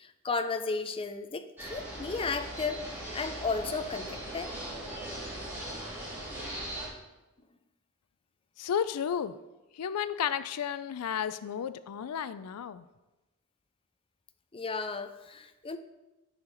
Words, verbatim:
Conversations, they keep me active and also connected. So true. Human connection has moved online now. Yeah, you